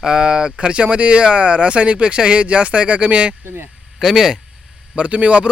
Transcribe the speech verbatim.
खर्चामध्ये रासायनिकपेक्षा हे जास्त आहे का कमी आहे? कमी आहे. कमी आहे. बरं तुम्ही वापरू